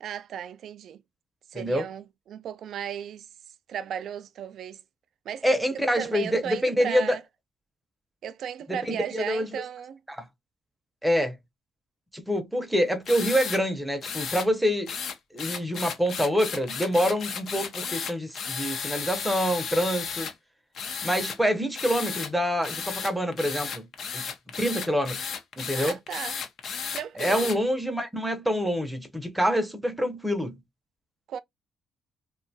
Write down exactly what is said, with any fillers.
Ah, tá, entendi. Seria entendeu? um, um pouco mais trabalhoso, talvez. Mas É, entre tranquilo aspas, também. Eu de- tô indo dependeria da, pra. Eu tô indo pra dependeria de viajar, onde você vai então. ficar. É, tipo, por quê? É porque o rio é grande, né? Tipo, pra você ir de uma ponta a outra, demora um, um pouco por questão de, de sinalização, trânsito. Mas, tipo, é vinte quilômetros da, de Copacabana, por exemplo. trinta quilômetros, Ah, entendeu? tá. É um Tranquilo. longe, mas não é tão longe. Tipo, de carro é super tranquilo.